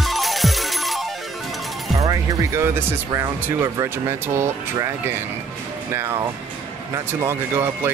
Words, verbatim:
All right, here we go. This is round two of Regimental Dragon. Now, not too long ago I played